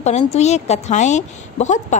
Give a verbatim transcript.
परंतु ये कथाएं बहुत